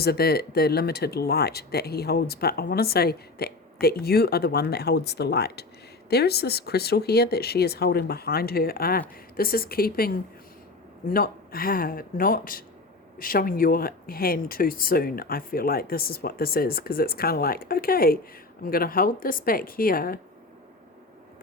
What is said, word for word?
of the, the limited light that he holds. But I want to say that, that you are the one that holds the light. There is this crystal here that she is holding behind her. Ah, this is keeping, not, ah, not showing your hand too soon. I feel like this is what this is, because it's kind of like, okay, I'm going to hold this back here.